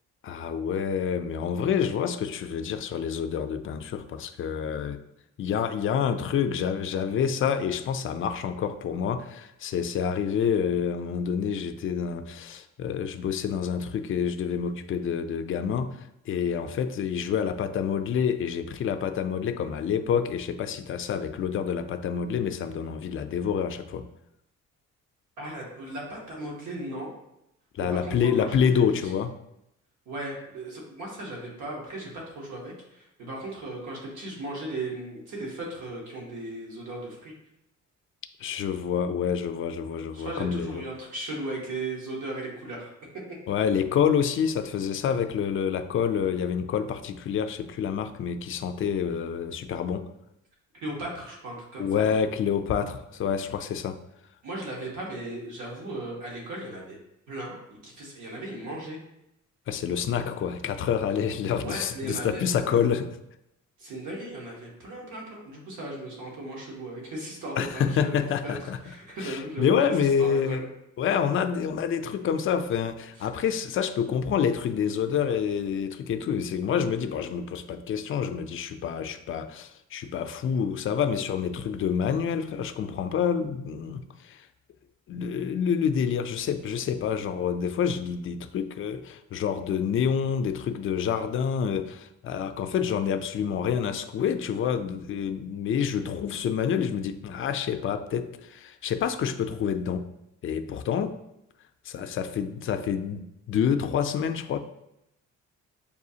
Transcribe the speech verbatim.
Ah ouais, mais en vrai, je vois ce que tu veux dire sur les odeurs de peinture parce que il y a, il y a un truc, j'a- j'avais ça et je pense que ça marche encore pour moi. C'est, c'est arrivé euh, à un moment donné, j'étais dans, euh, je bossais dans un truc et je devais m'occuper de, de gamins. Et en fait, ils jouaient à la pâte à modeler et j'ai pris la pâte à modeler comme à l'époque. Et je sais pas si tu as ça avec l'odeur de la pâte à modeler, mais ça me donne envie de la dévorer à chaque fois. Ah, la, la pâte à modeler, non. Mais La, la par contre, plaie, moi, la quand plaie j'étais d'eau, tu petit, vois. ouais, euh, ça- moi ça j'avais pas. Après, j'ai pas trop joué avec. Mais par contre, euh, quand j'étais petit, je mangeais les, hum, tu sais, les feutres euh, qui ont des odeurs de fruits. Je vois, ouais, je vois, je vois, je Je vois. crois que j'ai Comme toujours les, eu un truc chelou avec les odeurs et les couleurs. ouais, les cols aussi, ça te faisait ça avec le, le- la colle. euh, Il y avait une colle particulière, je sais plus la marque, mais qui sentait euh, super bon. Cléopâtre, je crois, un truc comme ça. Ouais, Cléopâtre. Ouais, je crois que c'est ça. Moi, je l'avais pas, mais j'avoue, euh, à l'école, il y en avait plein. Ils kiffaient ça. Il y en avait, ils mangeaient. Ouais, c'est le snack, quoi. Quatre heures, allez, l'heure Ouais, mais de, il y de en se taper avait. sa colle. C'est une dinguerie, il y en avait plein, plein, plein. Du coup, ça, va, je me sens un peu moins chelou avec les histoires de peinture et de feutre. J'avoue que Mais j'aime bien ouais, les histoires de colle. mais ouais, on a des, on a des trucs comme ça. Enfin, après, ça, je peux comprendre les trucs des odeurs et les trucs et tout. C'est que moi, je me dis, bon, je me pose pas de questions. Je me dis, je suis pas, je suis pas, je suis pas fou ou ça va. Mais sur mes trucs de manuel, frère, je comprends pas le, le- le délire. Je sais, je sais pas. Genre, des fois, je lis des trucs, euh, genre de néon, des trucs de jardin. euh, alors qu'en fait, j'en ai absolument rien à secouer, tu vois. Et- mais je trouve ce manuel et je me dis, ah, je sais pas, peut-être, je sais pas ce que je peux trouver dedans. Et pourtant, ça, ça fait, ça fait deux, trois semaines, je crois.